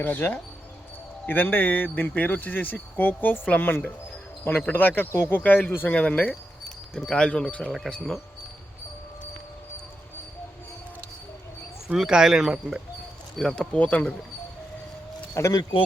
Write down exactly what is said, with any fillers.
రాజా ఇదండి. దీని పేరు వచ్చేసి కోకో ఫ్లమ్ అండి. మనం ఇప్పటిదాకా కోకో కాయలు చూసాం కదండి. దీని కాయలు చూడండి ఒకసారి ఎలా కష్టంలో ఫుల్ కాయలు అనమాట అండి. ఇదంతా పోతండి. ఇది అంటే మీరు కో